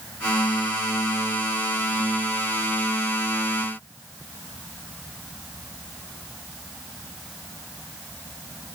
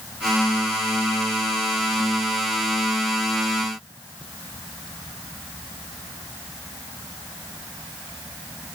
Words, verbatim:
(no speech)